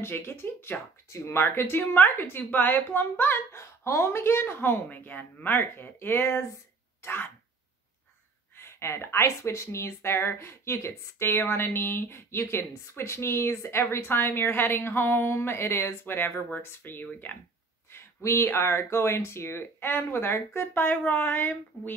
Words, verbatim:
Jiggity jock, to market, to market, to buy a plum bun. Home again, home again, market is done. And I switch knees there. You could stay on a knee. You can switch knees every time you're heading home. It is whatever works for you again. We are going to end with our goodbye rhyme. We